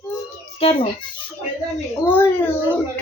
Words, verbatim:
কেন?